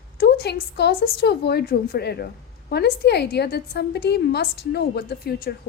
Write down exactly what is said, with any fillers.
Two things cause us to avoid room for error. One is the idea that somebody must know what the future